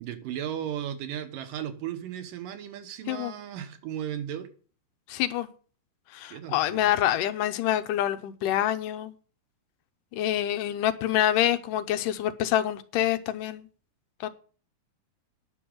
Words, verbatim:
Y el culiao tenía, trabajaba los puros fines de semana y más Sí, po. encima como de vendedor. Sí, pues. Qué Ay, me da tonto. rabia. Más encima que lo del cumpleaños. Eh, no es primera vez, como que ha sido súper pesado con ustedes también. To-